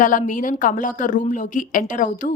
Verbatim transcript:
అలా మీనన్ కమలాకర్ రూమ్ లోకి ఎంటర్ అవుతూ